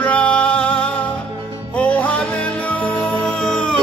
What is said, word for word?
Oh, hallelujah.